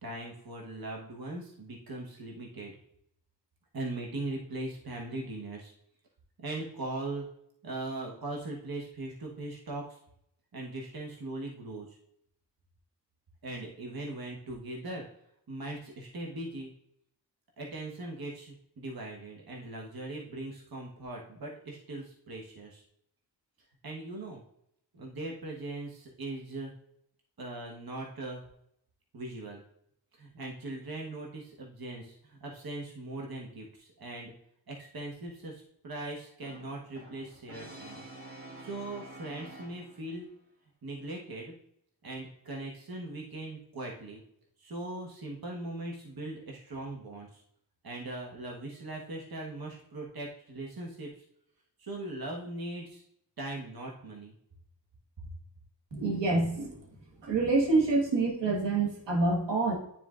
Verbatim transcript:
time for loved ones becomes limited, and meeting replace family dinners, and call uh, calls replace face-to-face talks, and distance slowly grows, and even when together minds stay busy, attention gets divided, and luxury brings comfort but still precious. And you know, their presence is uh, not uh, visual, and children notice absence absence more than gifts, and expensive surprise cannot replace shared time. So friends may feel neglected, and connection weaken quietly. So simple moments build strong bonds, and a lavish lifestyle must protect relationships. So love needs time, not money. Yes, relationships need presence above all.